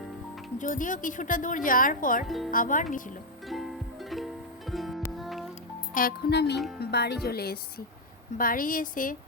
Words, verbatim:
যদিও কিছুটা দূর যাওয়ার পর আবার নিছিল। এখন আমি বাড়ি চলে এসেছি। বাড়ি এসে